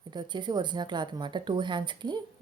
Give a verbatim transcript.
ఇది వచ్చేసి original cloth అన్నమాట. టూ హ్యాండ్స్కి